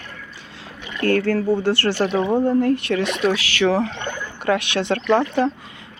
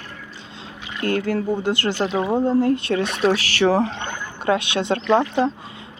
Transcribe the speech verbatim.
І він був дуже задоволений через те, що краща зарплата,